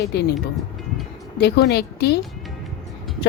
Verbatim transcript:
কেটে নেব। দেখুন একটি